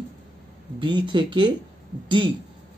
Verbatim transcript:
B থেকে D